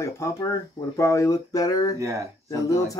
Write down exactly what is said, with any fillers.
Like a pumper would have probably looked better. Yeah. A little like tiny